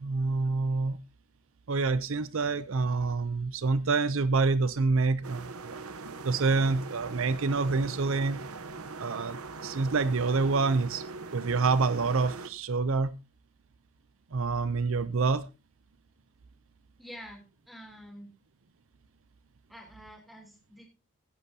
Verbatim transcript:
Uh, oh yeah, it seems like um, sometimes your body doesn't make uh, doesn't uh, make enough insulin. Uh, seems like the other one is if you have a lot of sugar um, in your blood. Yeah. Um, a- a- as the